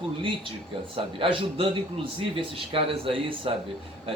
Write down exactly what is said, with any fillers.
política, sabe? Ajudando inclusive esses caras aí, sabe?